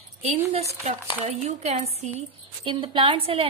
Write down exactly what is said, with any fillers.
In the structure, you can see in the plant cell